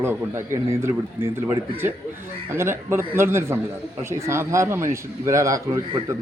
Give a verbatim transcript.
ഒക്കെ ഉണ്ടാക്കി നീന്തൽ നീന്തൽ പഠിപ്പിച്ച് അങ്ങനെ നടന്നൊരു സംവിധാനം. പക്ഷേ ഈ സാധാരണ മനുഷ്യൻ ഇവരാൽ ആക്രമിക്കപ്പെട്ട